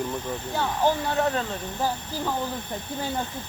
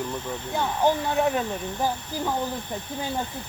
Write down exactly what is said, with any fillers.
Ya onlar aralarında kime olursa, kime nasip